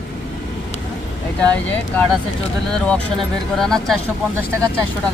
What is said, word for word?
এটা এই যে কার্ড আছে চৌধুরীদের অকশনে বের করা না চারশো পঞ্চাশ টাকা চারশো টাকা